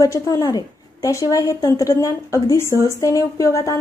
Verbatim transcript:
बचत होणार आहे। त्याशिवाय हे तंत्रज्ञान अगदी सहजतेने उपयोगात